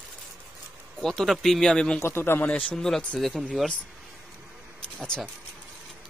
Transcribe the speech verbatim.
কতটা প্রিমিয়াম এবং কতটা মানে সুন্দর লাগছে দেখুন ভিউয়ার্স। আচ্ছা